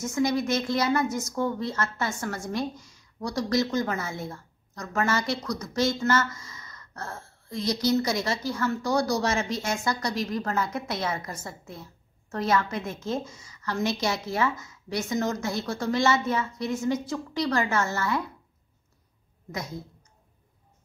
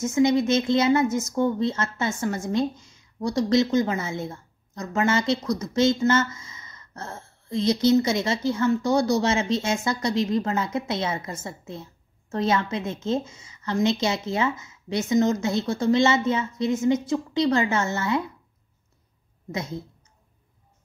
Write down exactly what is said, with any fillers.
जिसने भी देख लिया ना, जिसको भी आता है समझ में, वो तो बिल्कुल बना लेगा और बना के खुद पे इतना यकीन करेगा कि हम तो दोबारा भी ऐसा कभी भी बना के तैयार कर सकते हैं। तो यहाँ पे देखिए हमने क्या किया, बेसन और दही को तो मिला दिया, फिर इसमें चुटकी भर डालना है दही।